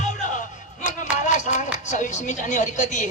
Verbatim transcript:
मग मला सांग सव्वीसवी जानेवारी कधी आहे?